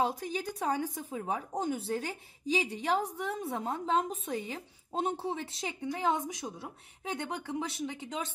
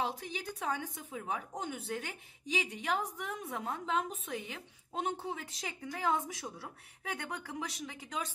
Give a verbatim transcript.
altı, yedi tane sıfır var. on üzeri yedi yazdığım zaman ben bu sayıyı onun kuvveti şeklinde yazmış olurum. Ve de bakın başındaki dört